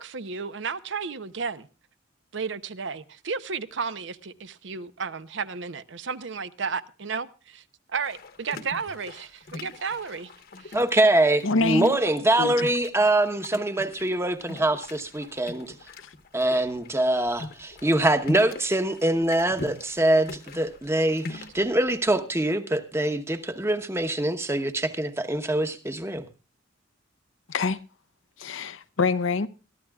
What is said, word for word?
work for you, and I'll try you again later today. Feel free to call me if you, if you um, have a minute or something like that, you know? All right, we got Valerie. We got Valerie. Okay, morning, morning. Valerie. Um, somebody went through your open house this weekend, and uh, you had notes in, in there that said that they didn't really talk to you, but they did put their information in, so you're checking if that info is, is real. Okay. Ring, ring.